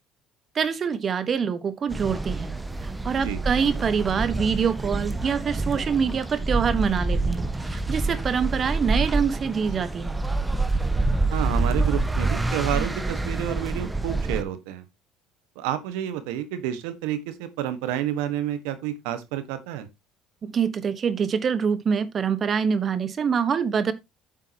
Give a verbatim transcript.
दरअसल यादें लोगों को जोड़ती हैं और अब जी। कई परिवार वीडियो कॉल या फिर सोशल मीडिया पर त्योहार मना लेते हैं, जिससे परंपराएं नए ढंग से जी जाती हैं। हाँ, हमारे ग्रुप में ना त्योहारों की तस्वीरें और वीडियो खूब शेयर होते हैं। तो आप मुझे ये बताइए कि डिजिटल तरीके से परंपराएँ निभाने में क्या कोई ख़ास फ़र्क आता है? जी तो देखिए, डिजिटल रूप में परंपराएं निभाने से माहौल बदल